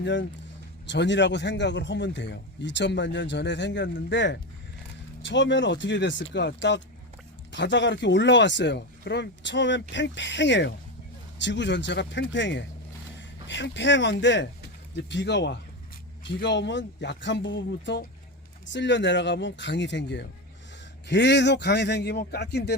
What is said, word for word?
년 전이라고 생각을 하면 돼요. 이천만 년 전에 생겼는데 처음에는 어떻게 됐을까? 딱 바다가 이렇게 올라왔어요. 그럼 처음엔 팽팽해요. 지구 전체가 팽팽해. 팽팽한데 이제 비가 와. 비가 오면 약한 부분부터 쓸려 내려가면 강이 생겨요. 계속 강이 생기면 깎인 데는